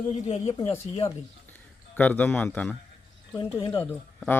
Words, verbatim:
ਜੀ ਤਿਆਰੀ ਹੈ ਪਚਾਸੀ ਹਜ਼ਾਰ ਦੀ ਕਰ ਦੋ ਮਾਨਤਾ ਨਾ ਕੋਈ ਨਹੀਂ ਤੁਸੀਂ ਦੱਸ ਦਿਓ।